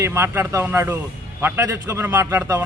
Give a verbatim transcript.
మాట్లాడుతూ ఉన్నాడు, పట్టా తెచ్చుకోమని మాట్లాడుతూ